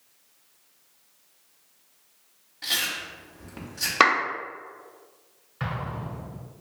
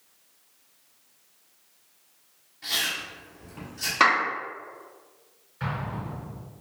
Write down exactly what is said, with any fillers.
(no speech)